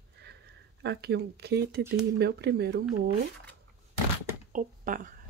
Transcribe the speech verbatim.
Aqui um kit de meu primeiro humor. Opa!